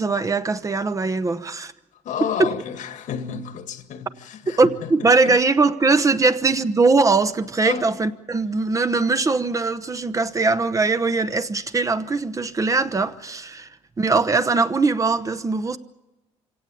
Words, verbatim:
aber eher castellano gallego. Ah, okay. Gut. Und meine Gallego-Skills sind jetzt nicht so ausgeprägt, auch wenn ich ne, eine Mischung ne, zwischen Castellano und Gallego hier in Essen-Stehl am Küchentisch gelernt habe. Mir auch erst an der Uni überhaupt dessen bewusst